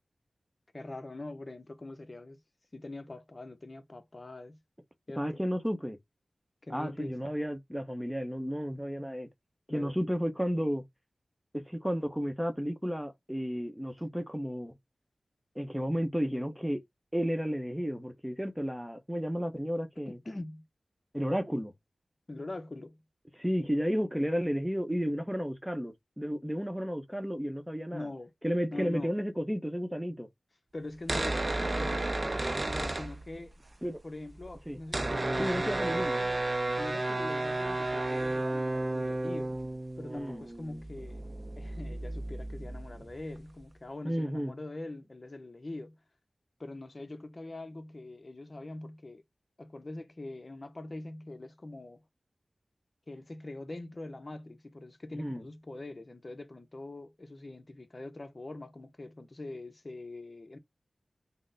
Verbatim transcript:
Qué raro, ¿no? Por ejemplo, ¿cómo sería si tenía papás, no tenía papás, ¿Sabes ¿cierto? quién no supe? ¿Qué no Ah, sí, yo no supiste? había la familia de él, no, no, no sabía nada de él. Quien no supe fue cuando, es que cuando comienza la película, eh, no supe como en qué momento dijeron que él era el elegido, porque es cierto, la, ¿cómo se llama la señora que, el oráculo? El oráculo. Sí, que ella dijo que él era el elegido y de una fueron a buscarlos, de, de una fueron a buscarlo y él no sabía nada, No, que le, met- que no, le metieron no. ese cosito, ese gusanito. Pero es que no era que él era el elegido, sino que, Pero, por ejemplo, sí, no sé si te sí, no acuerdas, decía elegido. el oráculo le dijo como que él era el elegido, pero tampoco es Mm, como que ella supiera que se iba a enamorar de él, como que, ah, bueno, si me ujú. enamoro de él, él es el elegido. Pero no sé, yo creo que había algo que ellos sabían porque acuérdese que en una parte dicen que él es como que él se creó dentro de la Matrix y por eso es que tiene como Mm. sus poderes. Entonces de pronto eso se identifica de otra forma, como que de pronto se, se